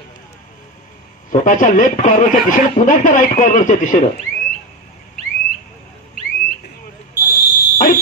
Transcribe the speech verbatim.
स्वतःच्या लेफ्ट कॉर्नरच्या दिशेने पुन्हा एकदा राईट कॉर्नरच्या दिशेनं